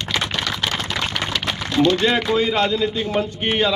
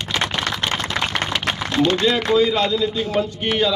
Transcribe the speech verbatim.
मुझे कोई राजनीतिक मंच की या